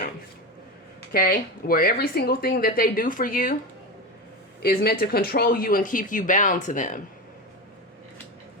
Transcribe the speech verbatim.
Okay? Where every single thing that they do for you is meant to control you and keep you bound to them.